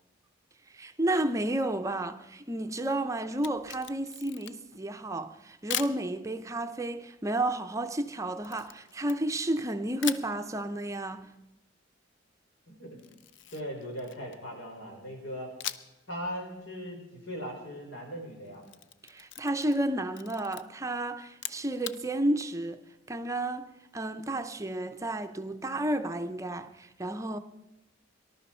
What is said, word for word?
那没有吧？你知道吗？如果咖啡机没洗好，如果每一杯咖啡没有好好去调的话，咖啡是肯定会发酸的呀。这有点太夸张了。那个他是几岁了？是男的女的呀？他是个男的，他是一个兼职，刚刚嗯大学在读大二吧，应该，然后